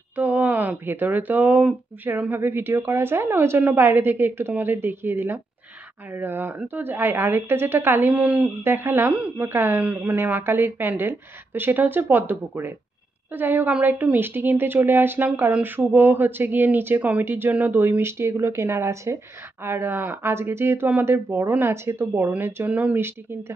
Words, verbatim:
তো ভেতরে তো সেরকমভাবে ভিডিও করা যায় না, ওই জন্য বাইরে থেকে একটু তোমাদের দেখিয়ে দিলাম। আর তো আরেকটা যেটা কালী মন দেখালাম মানে মা কালীর প্যান্ডেল, তো সেটা হচ্ছে পদ্মপুকুরে। তো যাই হোক আমরা একটু মিষ্টি কিনতে চলে আসলাম, কারণ শুভ হচ্ছে গিয়ে নিচে কমিটির জন্য দই মিষ্টি এগুলো কেনার আছে। আর আজকে যেহেতু আমাদের বরণ আছে, তো বরণের জন্য মিষ্টি কিনতে